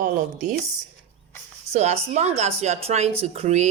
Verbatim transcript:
all of this. So as long as you are trying to create